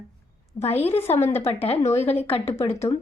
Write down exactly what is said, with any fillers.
வயிறு சம்பந்தப்பட்ட நோய்களை கட்டுப்படுத்தும்